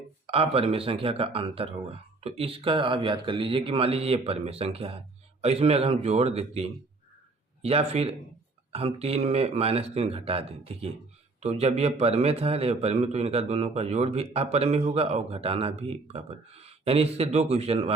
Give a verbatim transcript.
अपरिमेय संख्या का अंतर होगा। तो इसका आप याद कर लीजिए कि मान लीजिए ये परिमेय संख्या है और इसमें अगर हम जोड़ दें तीन या फिर हम तीन में माइनस तीन घटा दें, देखिए तो जब ये परिमेय था ये परिमेय तो इनका दोनों का जोड़ भी अपरिमेय होगा और घटाना भी अपरिमेय, यानी इससे दो क्वेश्चन